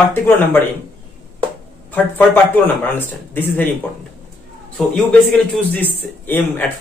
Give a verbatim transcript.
particular number m for, for particular number, understand, this is very important. So you basically choose this m at